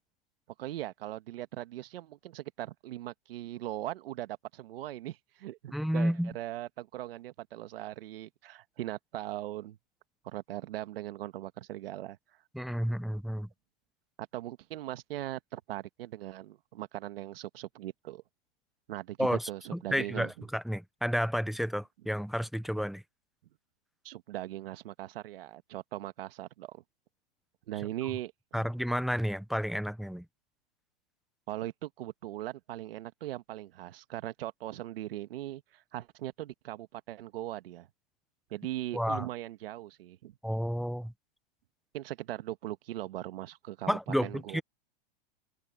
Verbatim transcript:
Pokoknya ya kalau dilihat radiusnya mungkin sekitar lima kiloan udah dapat semua ini. Hmm, Daerah tongkrongannya Pantai Losari, Chinatown, Port Rotterdam dengan Kontrol Bakar Serigala. hmm, hmm, hmm. Atau mungkin masnya tertariknya dengan makanan yang sup-sup gitu. Nah, ada Oh, juga tuh sup saya daging juga khas, suka nih. Ada apa di situ yang harus dicoba nih? sup daging khas Makassar ya, coto Makassar dong. Nah, ini Harus di mana nih yang paling enaknya nih? kalau itu kebetulan paling enak tuh yang paling khas. Karena coto sendiri ini khasnya tuh di Kabupaten Goa dia. Jadi Wah, lumayan jauh sih. oh, Mungkin sekitar dua puluh kilo baru masuk ke Wah, Kabupaten dua puluh Goa. kilo.